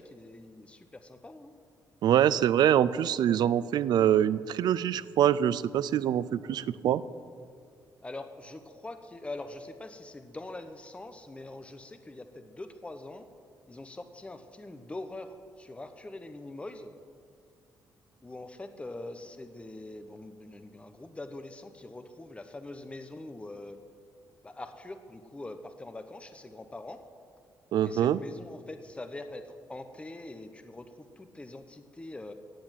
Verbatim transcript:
Il est, il est super sympa, hein. Ouais, c'est vrai. En plus, ils en ont fait une, une trilogie, je crois. Je sais pas s'ils en ont fait plus que trois. Alors, je crois qu'il. Alors, je sais pas si c'est dans la licence, mais je sais qu'il y a peut-être deux trois ans, ils ont sorti un film d'horreur sur Arthur et les Minimoys, où en fait, euh, c'est des, bon, un groupe d'adolescents qui retrouvent la fameuse maison où euh, bah, Arthur, du coup, euh, partait en vacances chez ses grands-parents. Et cette Uh-huh. maison, en fait, s'avère être hantée et tu le retrouves toutes les entités euh,